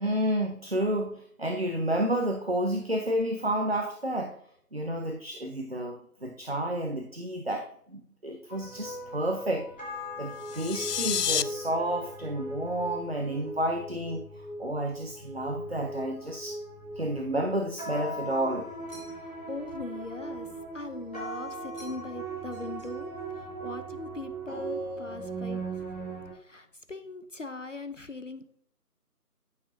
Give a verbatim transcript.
Mm, true. And you remember the cozy cafe we found after that? You know, the ch- the the chai and the tea, that it was just perfect. The pastries were soft and warm and inviting. Oh, I just love that. I just can remember the smell of it all. Oh, yes, I love sitting by the window, watching people pass by, sipping chai and feeling